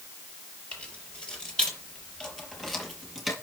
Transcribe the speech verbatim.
(no speech)